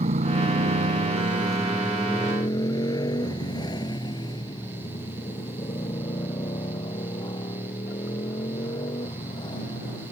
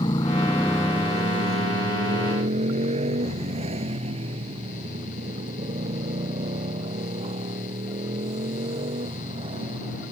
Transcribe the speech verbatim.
(no speech)